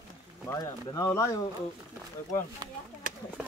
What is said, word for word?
Vaya, venado layo o cuál.